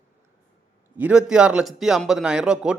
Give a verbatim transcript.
இருபத்தி ஆறு லட்சத்தி ஐம்பதினாயிரம் ரூபா கோட்